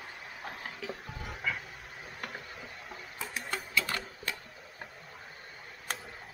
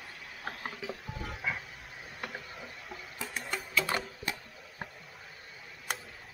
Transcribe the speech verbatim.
(no speech)